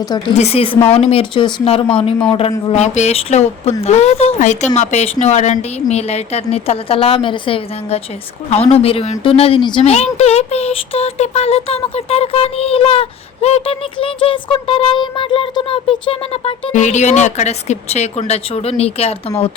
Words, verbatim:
This is మౌని, మీరు చూస్తున్నారు మౌని modern vlog. Paste లో ఉప్పు ఉందా? అయితే మా పేస్ట్ ని వాడండి, మీ లైటర్ ని తలతలా మెరిసే విధంగా చేసుకో. అవును, మీరు వింటున్నది నిజమే. ఏంటి పేస్ట్ టిపాలు తమ్ముకుంటారు కానీ ఇలా లైటర్ ని క్లీన్ చేసుకుంటారా? ఏం మాట్లాడుతున్నావు? పిచ్చి ఏమన్నా పట్టిందా? వీడియోని ఎక్కడ స్కిప్ చేయకుండా చూడు, నీకే అర్థమవుతుంది.